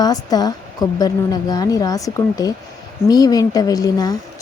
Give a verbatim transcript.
కాస్త కొబ్బరి నూనె కానీ రాసుకుంటే మీ వెంట వెళ్ళిన